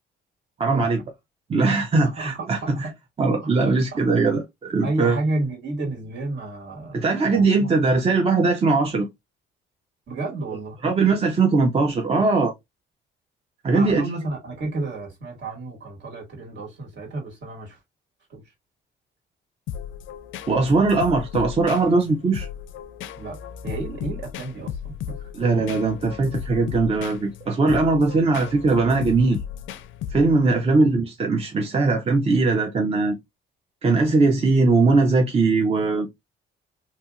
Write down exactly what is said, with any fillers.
حرام عليك بقى. لا. لا مش كده يا جدع. اي انت حاجه جديده نسبيا انت ما عارف الحاجات دي امتى؟ ده رسائل البحر ده ألفين وعشرة. بجد والله. راب الماس ألفين وتمنتاشر. اه الحاجات لا دي راب قديمه. مثلا انا كده كده سمعت عنه وكان طالع ترند اصلا ساعتها، بس انا ما شفتوش. واسوار القمر، طب اسوار القمر ده ما سمعتوش؟ لا هي ايه ايه الافلام دي اصلا؟ لا لا لا، ده انت فايتك حاجات جامده قوي على فكره. اسوار القمر ده فيلم على فكره بامانه جميل. فيلم من الافلام اللي مش مش مش سهله، افلام تقيله. ده كان كان آسر ياسين ومنى زكي و...